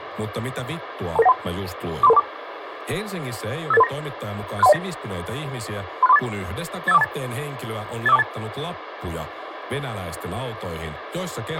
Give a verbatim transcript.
Mutta mitä vittua mä just luin? Helsingissä ei ole toimittajan mukaan sivistyneitä ihmisiä, kun yhdestä kahteen henkilöä on laittanut lappuja venäläisten autoihin, joissa kertoo